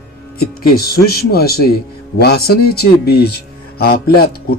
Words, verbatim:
इतके सूक्ष्म असे वासनेचे बीज आपल्यात